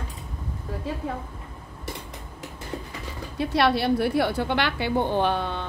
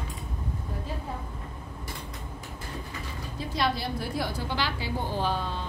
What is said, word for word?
Rồi tiếp theo Tiếp theo thì em giới thiệu cho các bác cái bộ uh,